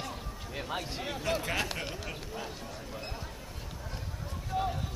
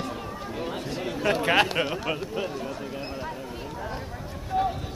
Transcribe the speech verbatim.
Caro.